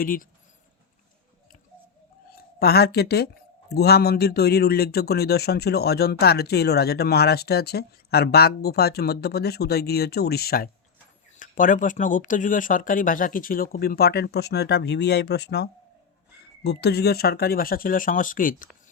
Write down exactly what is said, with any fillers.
তৈরির পাহাড় কেটে গুহা মন্দির তৈরির উল্লেখযোগ্য নিদর্শন ছিল অজন্তা আর হচ্ছে এলোরা, যেটা মহারাষ্ট্রে আছে, আর বাঘ গুফা হচ্ছে মধ্যপ্রদেশ, উদয়গিরি হচ্ছে উড়িষ্যায়। পরের প্রশ্ন, গুপ্ত যুগের সরকারি ভাষা কী ছিল? খুব ইম্পর্টেন্ট প্রশ্ন এটা, ভিভিআই প্রশ্ন। গুপ্ত যুগের সরকারি ভাষা ছিল সংস্কৃত।